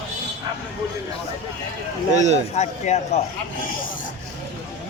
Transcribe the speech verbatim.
এই যে ষাট টাকা